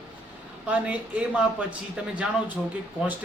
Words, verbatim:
અને એમાં પછી તમે જાણો છો કે કોન્સ્ટન્ટ